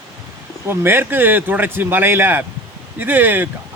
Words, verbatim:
இப்போ மேற்கு தொடர்ச்சி மலையில் இது